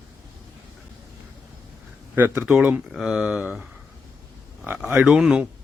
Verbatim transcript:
എത്രത്തോളം I don't know